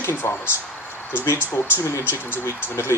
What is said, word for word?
chicken farmers, because we export two million chickens a week to the Middle East.